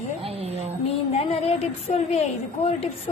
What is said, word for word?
நீ தான் நிறைய டிப்ஸ் சொல்வியே, இதுக்கு ஒரு டிப்ஸ்